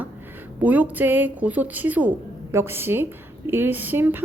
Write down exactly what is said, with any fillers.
모욕죄의 고소 취소 역시 일 심 판